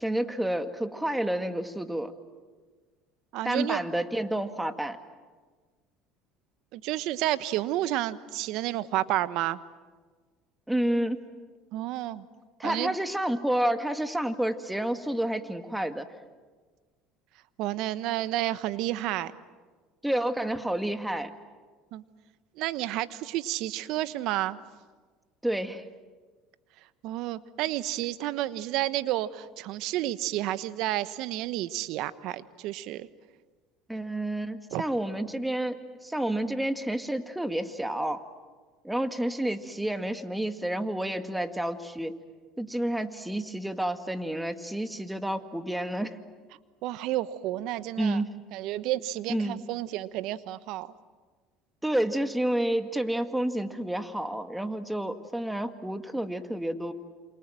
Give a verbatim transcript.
感觉可可快了那个速度，啊，就单你板的电动滑板。就是在平路上骑的那种滑板吗？嗯，哦，感觉它它是上坡，它是上坡骑，然后速度还挺快的。哇，那那那也很厉害。对，我感觉好厉害。嗯，那你还出去骑车是吗？对，哦，那你骑他们，你是在那种城市里骑，还是在森林里骑啊？还就是，嗯，像我们这边，像我们这边城市特别小，然后城市里骑也没什么意思，然后我也住在郊区，就基本上骑一骑就到森林了，骑一骑就到湖边了。哇，还有湖呢，真的嗯感觉边骑边看嗯。风景，肯定很好。对，就是因为这边风景特别好，然后就芬兰湖特别特别多